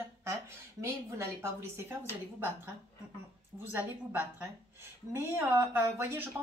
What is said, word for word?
hein, mais vous n'allez pas vous laisser faire, vous allez vous battre. Hein. Vous allez vous battre. Hein. Mais, euh, euh, voyez, je pense